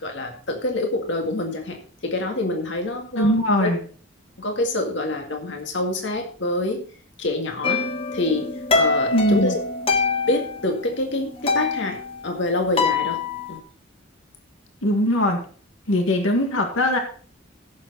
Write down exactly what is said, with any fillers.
gọi là, tự kết liễu cuộc đời của mình chẳng hạn, thì cái đó thì mình thấy nó nó Đúng nó rồi. có cái sự, gọi là, đồng hành sâu sát với trẻ nhỏ á, thì, ờ, chúng ta Ừm. sẽ biết được cái cái cái cái tác hại, ờ, về lâu về dài đâu. Ừm. Đúng rồi, thì thì đúng thật đó là